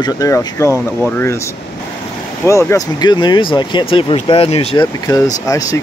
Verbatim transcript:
Right there how strong that water is. Well, I've got some good news, and I can't tell you if there's bad news yet because I see